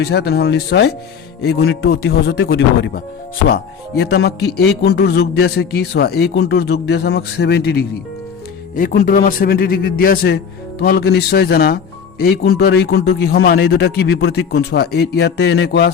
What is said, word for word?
কৈছা তেনেহ'লে নিশ্চয় এই গণিতটো অতি সহজতে কৰিব পাৰিবা চোৱা ইয়াত আমাক কি এই কোণটোৰ যোগ দি আছে কি চোৱা এই কোণটোৰ যোগ দি আছে আমাক seventy ডিগ্ৰী এই কোণটোৰ আমাৰ seventy ডিগ্ৰী দি আছে তোমালোকে নিশ্চয় জানা এই কোণটো আৰু এই কোণটো কি সমান এই দুটা কি বিপৰীত কোণ চোৱা ইয়াতে এনেকুৱা